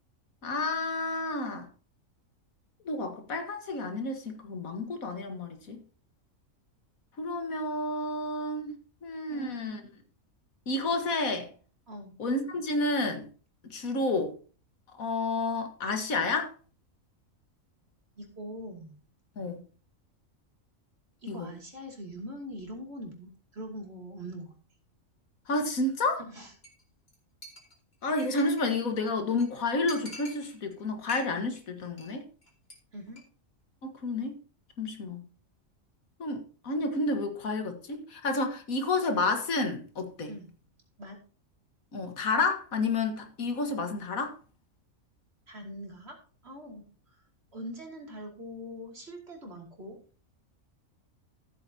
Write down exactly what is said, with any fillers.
아, 너가 아까 빨간색이 아니라 했으니까 그건 망고도 아니란 말이지. 그러면, 응, 음, 이것의 어. 원산지는 주로, 어, 아시아야? 이거, 어, 이거 이거. 아시아에서 유명해 이런 거는 뭐, 들어본 거 없는 것 같아. 아, 진짜? 아, 이거 잠시만. 이거 내가 너무 과일로 좁혔을 수도 있구나. 과일이 아닐 수도 있다는 거네? 응? 아, 그러네. 잠시만. 그럼, 아니야. 근데 왜 과일 같지? 아, 자, 이것의 맛은 어때? 응. 맛, 어, 달아? 아니면 다- 이것의 맛은 달아? 단가? 아우, 언제는 달고, 실 때도 많고.